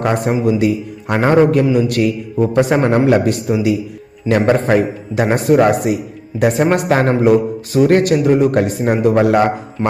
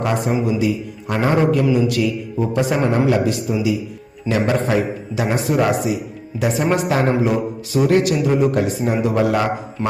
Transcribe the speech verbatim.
అవకాశం ఉంది. అనారోగ్యం నుంచి ఉపశమనం లభిస్తుంది. నెంబర్ ఫైవ్ ధనస్సు రాశి. దశమ స్థానంలో సూర్యచంద్రులు కలిసినందువల్ల